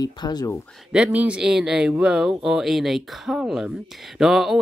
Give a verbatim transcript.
puzzle. That means in a row or in a column, there are always